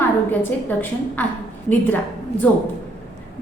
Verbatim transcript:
आरोग्याचे लक्षण आहे. निद्रा, झोप.